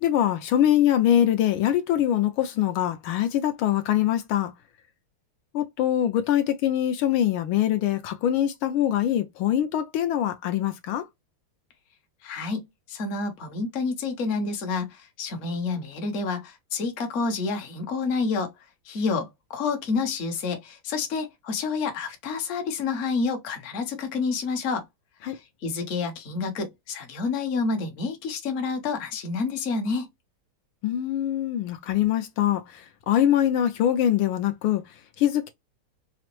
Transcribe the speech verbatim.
では、書面やメールでやり取りを残すのが大事だと分かりました。あと、具体的に書面やメールで確認した方がいいポイントっていうのはありますか？はい。そのポイントについてなんですが、書面やメールでは追加工事や変更内容、費用、工期の修正、そして保証やアフターサービスの範囲を必ず確認しましょう。はい。日付や金額、作業内容まで明記してもらうと安心なんですよね。うーん、わかりました。曖昧な表現ではなく、日付